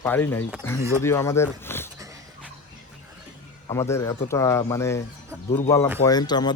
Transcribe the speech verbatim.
পারি নাই, যদিও আমাদের আমাদের এতটা মানে দুর্বল পয়েন্ট আমাদের